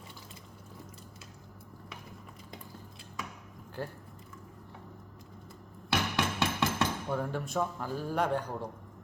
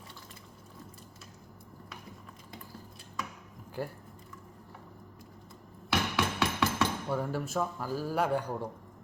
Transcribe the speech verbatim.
Okay, ஒரு ரெண்டு நிமிஷம் நல்லா வேக விடும்.